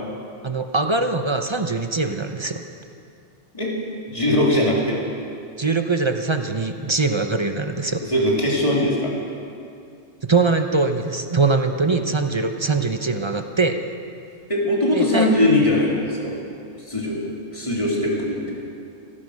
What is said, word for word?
あの、上がるのがさんじゅうにチームになるんですよ。え、じゅうろくじゃなくて。じゅうろくじゃなくてさんじゅうにチームが上がるようになるんですよ。それと決勝にですか？トーナメントです。トーナメントにさんじゅうろく、さんじゅうにチームが上がって、え、もともとさんじゅうにじゃないですか？出場、出場してる国って。